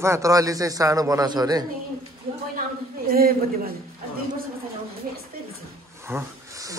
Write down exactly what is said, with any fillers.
तरले चाहिँ सानो बनाछ अरे ए बद्दी बाले दुई वर्ष पछि आउँछ नि यस्तै रहेछ